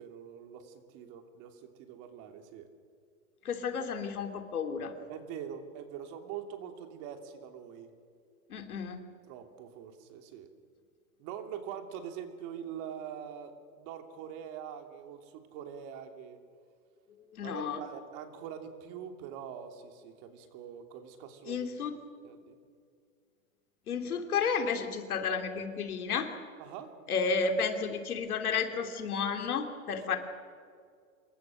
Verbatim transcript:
L'ho sentito, ne ho sentito parlare, sì. Questa cosa mi fa un po' paura. È vero, è vero, sono molto molto diversi da noi. Mm-mm. Troppo forse, sì. Non quanto ad esempio il eh, Nord Corea che- o il Sud Corea che magari No. là è ancora di più, però sì, sì, capisco, capisco In assolutamente Sud, quello che intendi. in Sud Corea invece c'è stata la mia coinquilina Ah, e penso che ci ritornerà il prossimo anno per fare